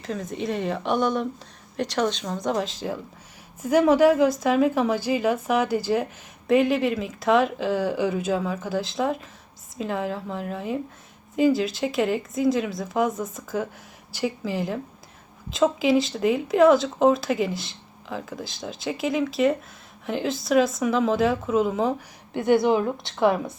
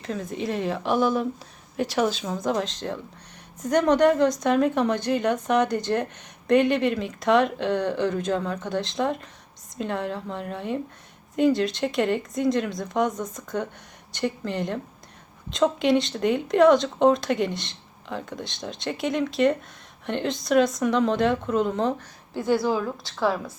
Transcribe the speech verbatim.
ipimizi ileriye alalım ve çalışmamıza başlayalım. Size model göstermek amacıyla sadece belli bir miktar e, öreceğim arkadaşlar. Bismillahirrahmanirrahim. Zincir çekerek zincirimizi fazla sıkı çekmeyelim. Çok geniş de değil, birazcık orta geniş arkadaşlar çekelim ki hani üst sırasında model kurulumu bize zorluk çıkarmasın.